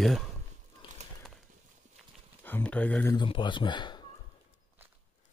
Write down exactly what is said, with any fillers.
है, हम टाइगर के एकदम पास में।